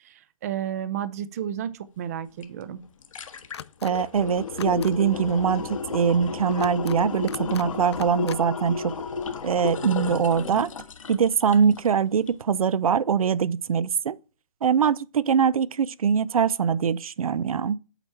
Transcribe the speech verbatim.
Eee, Madrid'i o yüzden çok merak ediyorum. Eee, evet, ya, dediğim gibi Madrid, eee, mükemmel bir yer. Böyle tapınaklar falan da zaten çok, eee, ünlü orada. Bir de San Miguel diye bir pazarı var. Oraya da gitmelisin. Eee, Madrid'de genelde iki üç gün yeter sana diye düşünüyorum ya.